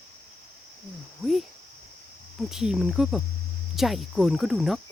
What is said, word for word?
โอ้ยบางทีมันก็แบบใหญ่เกินก็ดูน่ากลัว